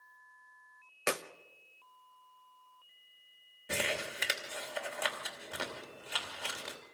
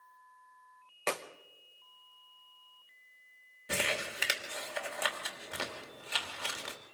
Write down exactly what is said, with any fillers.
(no speech)